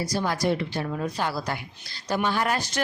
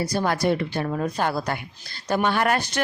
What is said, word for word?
त्यांचं माझ्या यूट्यूब चॅनलवर स्वागत आहे. तर महाराष्ट्र